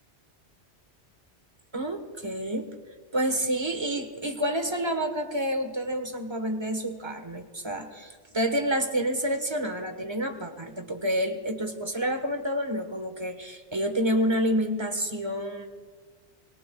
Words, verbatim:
Ok, pues sí, ¿y, y cuáles son las vacas que ustedes usan para vender su carne? O sea, ustedes tienen- las tienen seleccionadas, las tienen aparte, porque él, eh, tu esposo le había comentado al mío como que ellos tenían una alimentación